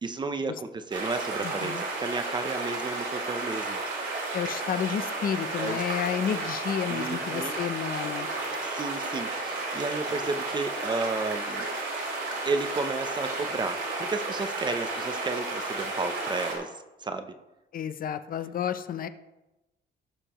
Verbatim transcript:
Isso não ia Isso. acontecer, não é sobre a aparência, porque a minha cara é a mesma no papel mesmo. É o estado de espírito, É. né, é a energia mesmo que Uhum. você emana. Sim, sim. E aí eu percebo que, hã, ele começa a cobrar, porque as pessoas querem, as pessoas querem que você dê um palco pra elas, sabe. Exato, elas gostam, né.